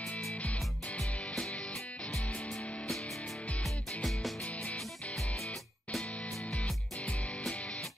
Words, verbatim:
(no speech)